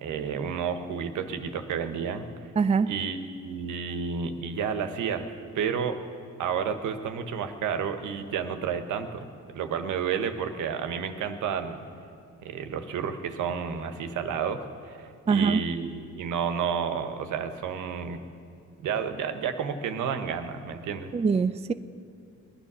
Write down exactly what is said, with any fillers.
eh, unos juguitos chiquitos que vendían Ajá. y, y, y ya la hacía, pero ahora todo está mucho más caro y ya no trae tanto, lo cual me duele porque a mí me encantan eh, los churros que son así salados Ajá. y, y no, no, o sea, son, ya, ya, ya como que no dan ganas, ¿me entiendes? Sí, sí.